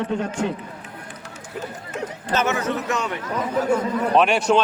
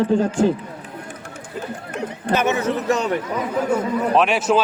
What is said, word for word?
অনেক সময়